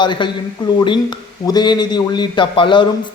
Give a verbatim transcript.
including Udhayanidhi உள்ளிட்ட பலரும்